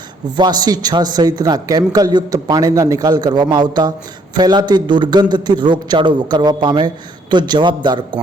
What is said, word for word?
વાસી છાશ સહિતના કેમિકલયુક્ત પાણીના નિકાલ કરવામાં આવતા ફેલાતી દુર્ગંધથી રોગચાળો કરવા પામે તો જવાબદાર કોણ?